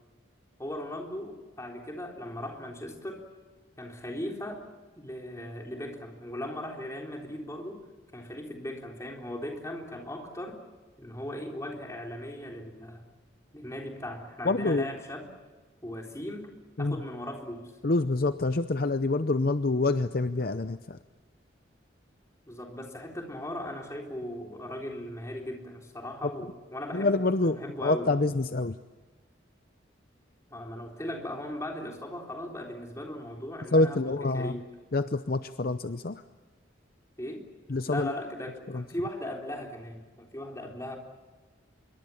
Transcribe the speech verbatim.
هو رونالدو بعد كده لما راح مانشستر كان خليفة لبيكهام، ولما راح لريال مدريد برضه كان خليفة بيكهام، فاهم؟ هو بيكهام كان أكتر إن هو إيه واجهة إعلامية لل... للنادي بتاعنا. إحنا عندنا برضه لاعب شاب وسيم آخد مم. من وراه فلوس. فلوس بالظبط. انا شفت الحلقه دي برضه، رونالدو واجهه تعمل بيها اعلانات فعلا. بالظبط، بس حتة مهارة أنا شايفه راجل مهاري جدا الصراحة، و... وأنا خلي بالك بحبه برضه بحبه هو بتاع أوي. بيزنس قوي. ما ما أنا قلت لك بقى، هو من بعد الإصابة خلاص بقى بالنسبة له الموضوع اصابه اللي انتهى هو ككارير. جات له في ماتش فرنسا دي، صح؟ إيه؟ الاصابه لا اللي لا لا، جات له في كده ماتش كان في فرنسا. واحدة قبلها، كمان كان في واحدة قبلها